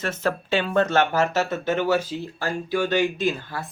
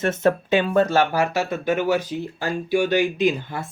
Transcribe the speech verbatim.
सप्टेंबरला भारतात दरवर्षी अंत्योदय दिन हा